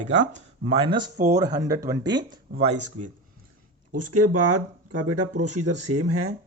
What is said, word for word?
Minus four hundred twenty Y square. उसके बाद का बेटा प्रोसीजर सेम है,